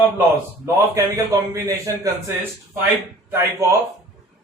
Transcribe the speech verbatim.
of laws. Law of chemical combination consists five type of